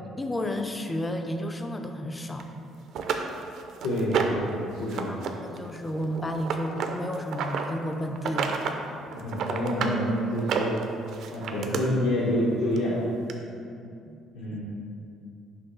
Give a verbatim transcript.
英国人学研究生的都很少。对，不少。就是我们班里就没有什么英国本地的。嗯，本科毕业就就业。